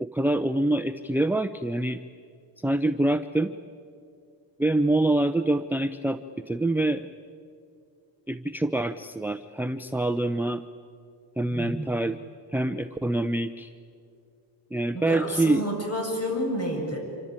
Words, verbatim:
o kadar olumlu etkileri var ki hani sadece bıraktım ve molalarda dört tane kitap bitirdim ve e, birçok artısı var. Hem sağlığıma, hem Hı hı. mental, hem ekonomik. Yani Peki, asıl belki motivasyonun neydi?